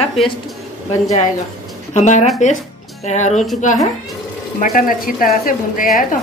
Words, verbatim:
Paste बन जाएगा। हमारा पेस्ट तैयार हो चुका है। मटन अच्छी तरह से भुन गया है तो